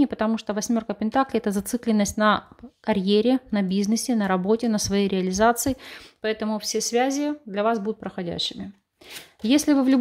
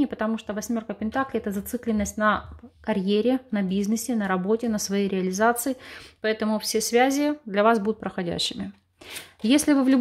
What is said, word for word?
потому что восьмерка пентаклей — это зацикленность на карьере, на бизнесе, на работе, на своей реализации. Поэтому все связи для вас будут проходящими. Если вы влюблены,